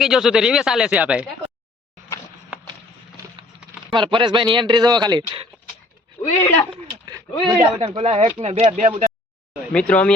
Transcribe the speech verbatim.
જોશું તે રિવેસ આલે છે આ ભાઈ મારા પરેશભાઈ ની એન્ટ્રી જોવો ખાલી ઉઈડા ઉઈડા બટન ખોલા એક ને બે બે બટન મિત્રો